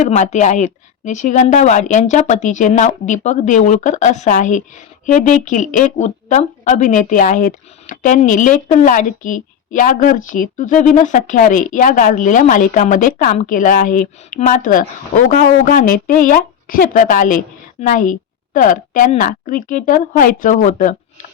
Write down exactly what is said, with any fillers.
निर्माते आहेत. निशिगंधा वाड यांच्या पतीचे नाव दीपक देऊळकर असं आहे. हे देखील एक उत्तम अभिनेते आहेत. त्यांनी लेक लाडकी, या घरची, तुझं विन सख्या रे या गाजलेल्या मालिकांमध्ये काम केलं आहे. मात्र ओघाओघाने ते या क्षेत्रात आले नाही, तर त्यांना क्रिकेटर व्हायचं होतं.